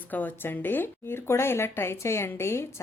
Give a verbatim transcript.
చేసుకోవచ్చండి. మీరు కూడా ఇలా ట్రై చేయండి.